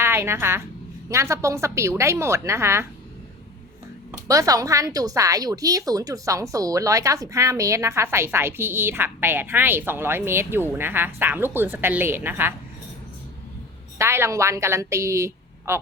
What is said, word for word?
ได้นะคะงานสปงสปิวได้หมดนะคะเบอร์ สองพัน จุสายอยู่ที่ ศูนย์จุดสองศูนย์ หนึ่งร้อยเก้าสิบห้า เมตรนะคะใส่สาย พี อี ถักแปดให้สองร้อยเมตรอยู่นะคะสามลูกปืนสแตนเลสนะคะได้รางวัลการันตี